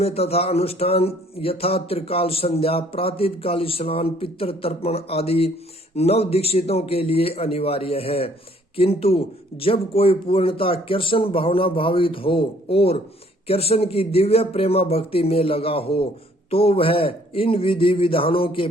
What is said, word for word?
तथा अनुष्ठान यथा त्रिकाल संध्या, प्रातः काल स्नान, पितृ तर्पण आदि नव दीक्षितों के लिए अनिवार्य है। किंतु जब कोई पूर्णता कृष्ण भावना भावित हो और कृष्ण की दिव्य प्रेमा भक्ति में लगा हो तो वह इन विधि विधानों के